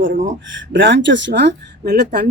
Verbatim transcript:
வரணும். பிரான்ச்சஸ்லாம் நல்ல தண்ணி